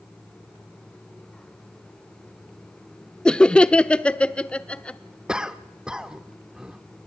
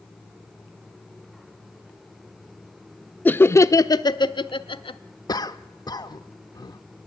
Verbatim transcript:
(no speech)